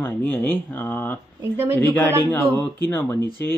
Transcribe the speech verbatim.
हामी है रिगार्डिङ अब किनभने चाहिँ